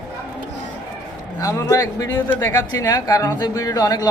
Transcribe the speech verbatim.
আমরা এক ভিডিওতে দেখাচ্ছি না, কারণ হচ্ছে ভিডিওটা অনেক